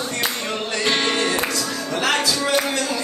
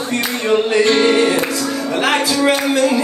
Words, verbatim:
feel your lips. I like to reminisce.